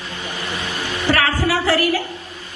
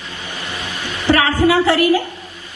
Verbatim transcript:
પ્રાર્થના કરી લે.